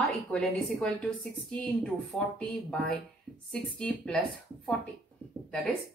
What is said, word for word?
R equivalent is equal to sixty into forty by sixty plus forty. That is